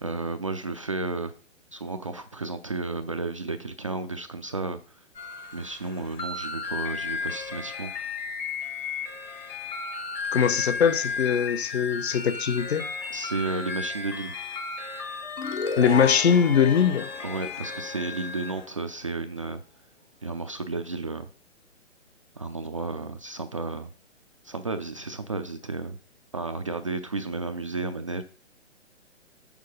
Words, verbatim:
Euh, moi, je le fais euh, souvent quand il faut présenter euh, bah, la ville à quelqu'un ou des choses comme ça. euh, mais sinon, euh, non, j'y vais pas, j'y vais pas systématiquement. Comment ça s'appelle cette, euh, ce- cette activité? C'est euh, les machines de Lille. Les machines de Lille? Ouais, parce que c'est l'île de Nantes, euh, c'est une, euh, il y a un morceau de la ville, euh, un endroit, euh, c'est sympa, euh, sympa à visi- c'est sympa à visiter, euh, à regarder et tout. Ils ont même un musée, un manège.